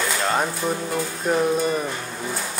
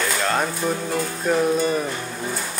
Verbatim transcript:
Pegangan penuh kelembutan.